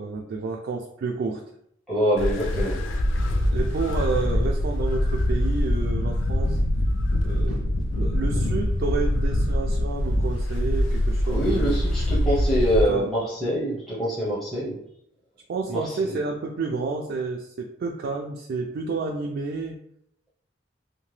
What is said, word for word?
des vacances plus courtes. Voilà, exactement. Et pour euh, restant dans notre pays, euh, la France, euh, le sud, tu aurais une destination à nous conseiller, quelque chose? Oui, le sud, je te conseille euh, Marseille. Je te conseille Marseille. Je pense que Marseille, c'est Marseille. un peu plus grand, c'est c'est peu calme, c'est plutôt animé.